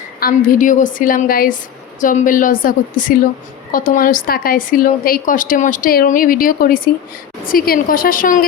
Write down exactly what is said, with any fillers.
আমি ভিডিও করছিলাম গাইস, জম্বের লজ্জা করতেছিল, কত মানুষ তাকাইছিল, এই কষ্টে মষ্টে এরমই ভিডিও করেছি। চিকেন কষার সঙ্গে